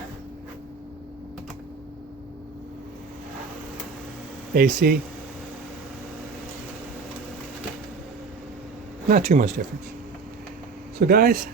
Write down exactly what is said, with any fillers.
A C. Not too much difference. So guys,